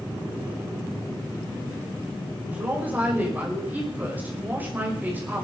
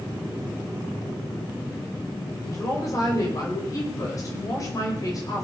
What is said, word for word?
As long as I live, I will eat first, wash my face after.